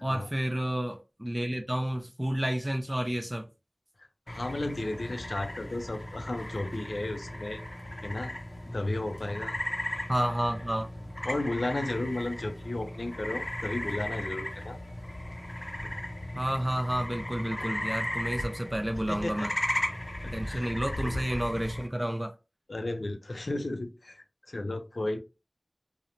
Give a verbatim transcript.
और फिर अ, ले लेता हूँ फूड लाइसेंस और ये सब। हाँ, मतलब धीरे-धीरे स्टार्ट कर दो सब जो भी है उसमें, है ना? तभी हो पाएगा। हाँ हाँ हाँ। और बुलाना ज़रूर, मतलब जब भी ओपनिंग करो तभी बुलाना ज़रूर, है ना? हाँ हाँ हाँ, बिल्कुल बिल्कुल यार, तुम्हें ही सबसे पहले बुलाऊंगा मैं। टेंशन नहीं लो, तुमसे ही इनॉग्रेशन कराऊंगा। अरे बिल्कुल। चलो कोई